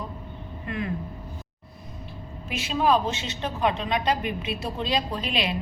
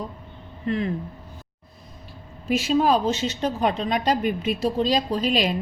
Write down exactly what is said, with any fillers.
হুম। পিসিমা অবশিষ্ট ঘটনাটা বিবৃত করিয়া কহিলেন,